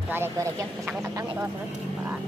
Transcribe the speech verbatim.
Rồi, rồi để chưa, tôi sẵn cái thật trống này của tôi.